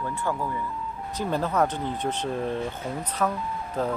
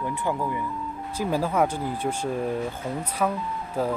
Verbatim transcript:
文创公园。进门的话，这里就是宏仓的